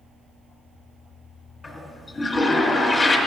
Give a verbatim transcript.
(no speech)